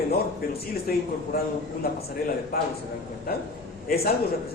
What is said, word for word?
menor, pero sí le estoy incorporando una pasarela de pago, ¿se dan cuenta? Es algo representativo.